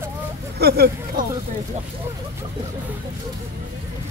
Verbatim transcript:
靠背。